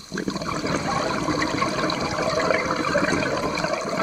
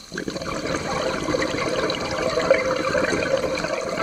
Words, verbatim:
(no speech)